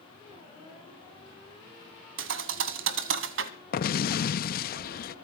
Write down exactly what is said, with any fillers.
(no speech)